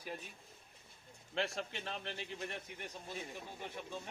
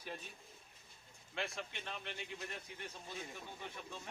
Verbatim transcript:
जी मैं सबके नाम लेने की वजह सीधे संबोधित कर दूं दो शब्दों में।